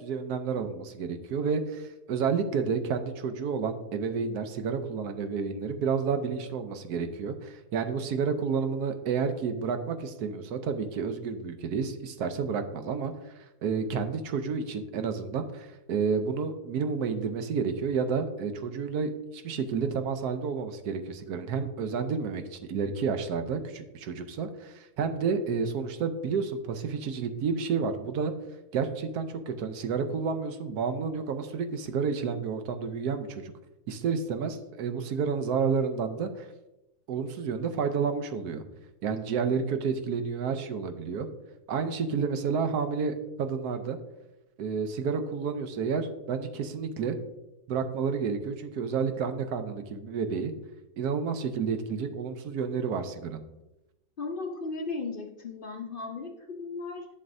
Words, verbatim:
düzey önlemler alınması gerekiyor ve özellikle de kendi çocuğu olan ebeveynler, sigara kullanan ebeveynlerin biraz daha bilinçli olması gerekiyor. Yani bu sigara kullanımını eğer ki bırakmak istemiyorsa tabii ki özgür bir ülkedeyiz, isterse bırakmaz ama e, kendi çocuğu için en azından e, bunu minimuma indirmesi gerekiyor ya da e, çocuğuyla hiçbir şekilde temas halinde olmaması gerekiyor sigaranın. Hem özendirmemek için ileriki yaşlarda küçük bir çocuksa hem de e, sonuçta biliyorsun pasif içicilik diye bir şey var. Bu da gerçekten çok kötü. Hani sigara kullanmıyorsun, bağımlılığın yok ama sürekli sigara içilen bir ortamda büyüyen bir çocuk ister istemez e, bu sigaranın zararlarından da olumsuz yönde faydalanmış oluyor. Yani ciğerleri kötü etkileniyor, her şey olabiliyor. Aynı şekilde mesela hamile kadınlarda e, sigara kullanıyorsa eğer bence kesinlikle bırakmaları gerekiyor. Çünkü özellikle anne karnındaki bir bebeği inanılmaz şekilde etkileyecek olumsuz yönleri var sigaranın. Tam da o konuya değinecektim ben. Hamile kadınlar